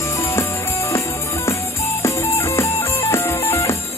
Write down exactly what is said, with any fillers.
(no speech)